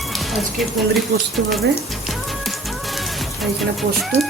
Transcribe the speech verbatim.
আজকে কুঁদরি পোস্ত হবে, এখানে পোস্ত